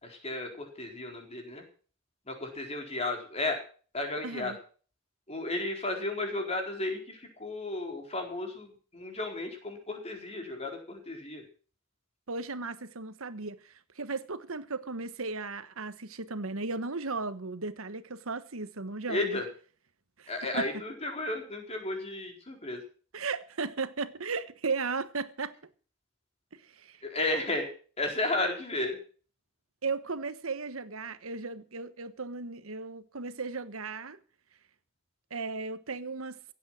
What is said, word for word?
Acho que é Cortesia o nome dele, né? Não, Cortesia é o Diazo. É, é a jogada de Diazo. O, ele fazia umas jogadas aí que ficou famoso mundialmente como Cortesia, jogada Cortesia. Poxa, massa, isso eu não sabia. Porque faz pouco tempo que eu comecei a, a assistir também, né? E eu não jogo. O detalhe é que eu só assisto, eu não jogo. Eita! Aí tu me pegou, tu me pegou de, de surpresa. Real. É, essa é rara de ver. Eu comecei a jogar, eu, eu, eu, tô no, eu comecei a jogar, é, eu tenho umas